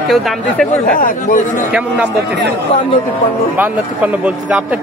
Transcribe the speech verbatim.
কেউ দাম দিতে করবে কেমন দাম বলতেছে? বান্ন তিপ্পান্ন বান্ন তিপ্পান্ন বলতেছে। আপনার